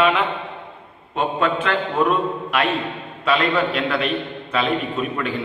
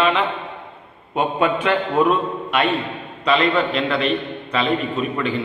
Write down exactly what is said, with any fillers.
ஒப்பற்ற ஒரு ஐ தலைவர் என்றதை தலைவி குறிப்பிடுகின்றார்.